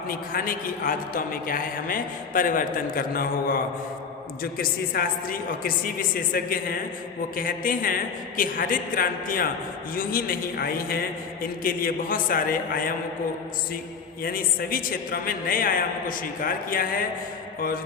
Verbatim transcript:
अपनी खाने की आदतों में क्या है, हमें परिवर्तन करना होगा। जो कृषि शास्त्री और कृषि विशेषज्ञ हैं वो कहते हैं कि हरित क्रांतियाँ यूं ही नहीं आई हैं, इनके लिए बहुत सारे आयामों को यानी सभी क्षेत्रों में नए आयामों को स्वीकार किया है और